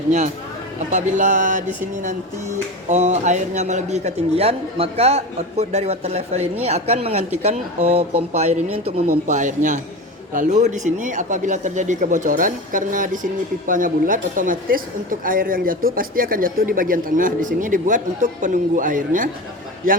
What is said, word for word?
Apabila di sini nanti oh, airnya melebihi ketinggian, maka output dari water level ini akan menghentikan oh, pompa air ini untuk memompa airnya. Lalu di sini apabila terjadi kebocoran, karena di sini pipanya bulat, otomatis untuk air yang jatuh pasti akan jatuh di bagian tengah. Di sini dibuat untuk penunggu airnya yang